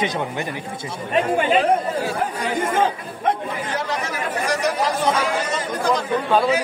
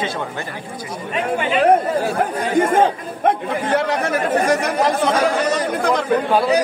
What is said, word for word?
ভালো